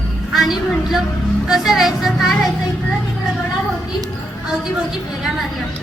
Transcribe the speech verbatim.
आणि म्हटलं कसं व्हायचं काय व्हायचं, इकडं तिकडं बडा होती अवतीभोवती फेऱ्या मारल्या.